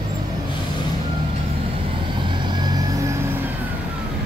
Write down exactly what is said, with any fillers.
(no speech)